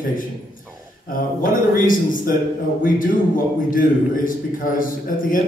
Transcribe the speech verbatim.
Uh, one of the reasons that uh, we do what we do is because at the end